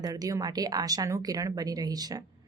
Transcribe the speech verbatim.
દર્દીઓ માટે આશાનું કિરણ બની રહી છે।